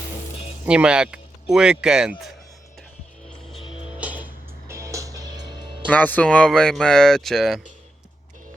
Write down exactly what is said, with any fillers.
Nie ma jak weekend. Na sumowej mecie.